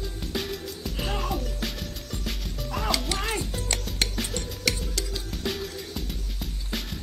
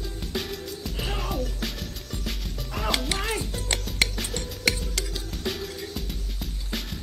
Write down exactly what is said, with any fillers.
Ow! Ow, why?